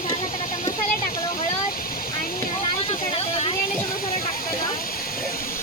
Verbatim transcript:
त्याला आता मसाले टाकलो, हळद आणि लाल तिखट टाकलो, बिर्याणीचा मसाला टाकतलो.